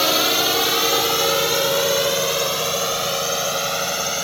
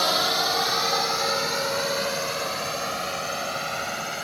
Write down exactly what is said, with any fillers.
(no speech)